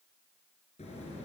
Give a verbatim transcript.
(no speech)